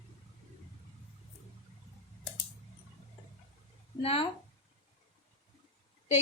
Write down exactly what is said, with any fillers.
Now